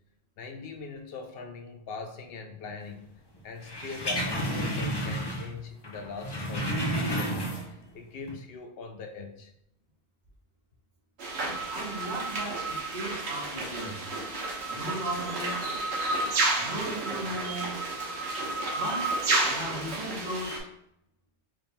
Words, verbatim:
ninety minutes of running, passing, and planning, and still the answer can change in the last forty seconds. It keeps you on the edge. I'm not much into confidence. You confidence, no improvement, but I have little growth